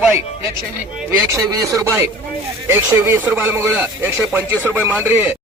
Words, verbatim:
एकशे एकशे वीस रुपये एकशे वीस रुपयाला मुगळा एकशे पंचवीस रुपये मांढरी आहे.